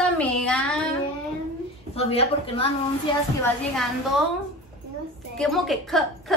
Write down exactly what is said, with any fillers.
Amiga. Bien. Sofía, ¿por qué no anuncias que vas llegando? No sé. ¿Cómo que?